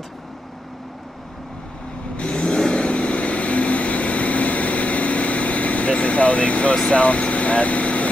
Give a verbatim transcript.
This is how the exhaust sounds at